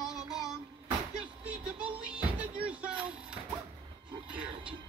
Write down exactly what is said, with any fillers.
all along. You just need to believe in yourself. Prepare to